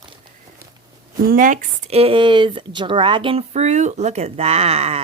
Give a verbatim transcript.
Next is dragon fruit. Look at that.